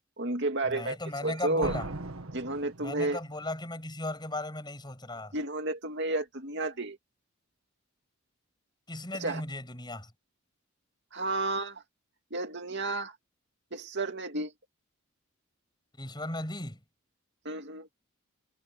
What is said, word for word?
उनके बारे में नहीं तो भी मैंने सोचो, कब बोला। जिन्होंने मैंने तुम्हें कब बोला कि मैं किसी और के बारे में नहीं सोच रहा। जिन्होंने तुम्हें यह दुनिया दी। किसने दी अच्छा। मुझे ये दुनिया? हाँ, यह दुनिया ईश्वर ने दी। ईश्वर ने दी? हम्म हम्म।